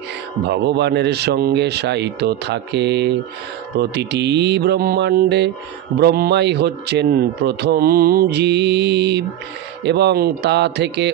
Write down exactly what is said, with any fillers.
ভগবানের সঙ্গে শায়িত থাকে। প্রতিটি ব্রহ্মাণ্ডে ব্রহ্মাই হচ্ছেন প্রথম জীব এবং তা থেকে